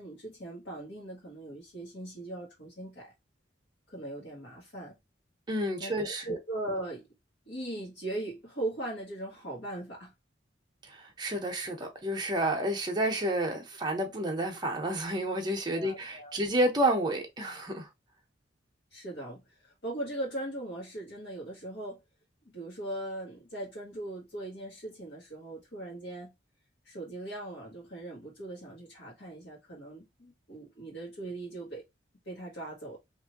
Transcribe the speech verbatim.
你之前绑定的可能有一些信息就要重新改，可能有点麻烦。嗯，确实。一个一绝后患的这种好办法。是的是的，就是实在是烦得不能再烦了，所以我就决定直接断尾。是的，包括这个专注模式，真的有的时候，比如说在专注做一件事情的时候，突然间手机亮了，就很忍不住地想去查看一下，可能，嗯，你的注意力就被被它抓走。